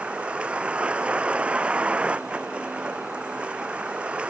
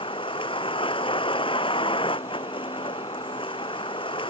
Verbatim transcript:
(no speech)